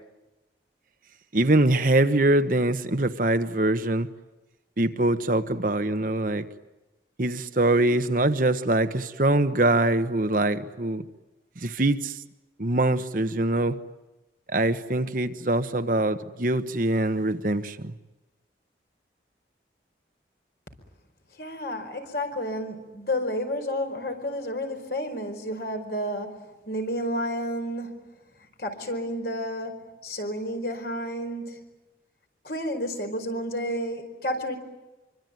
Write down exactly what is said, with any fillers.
even heavier than simplified version people talk about, you know, like his story is not just like a strong guy who like who defeats monsters, you know. I think it's also about guilty and redemption. Yeah, exactly. And the labors of Hercules are really famous. You have the Nemean lion capturing the Serenian hind, cleaning the stables in one day, capturing